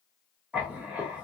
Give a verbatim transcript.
(no speech)